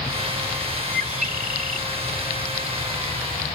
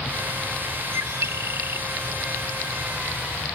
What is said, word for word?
(no speech)